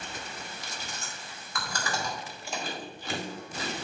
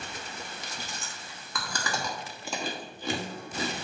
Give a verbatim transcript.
(no speech)